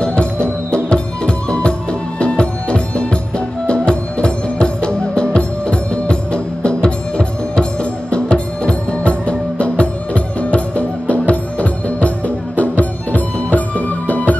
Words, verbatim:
(no speech)